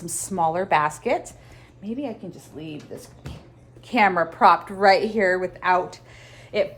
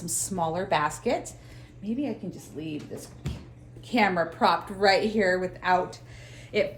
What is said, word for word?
some smaller baskets. Maybe I can just leave this camera propped right here without it